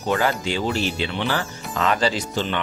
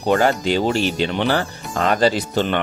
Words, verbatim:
కూడా దేవుడు ఈ దినమున ఆదరిస్తున్నాడు.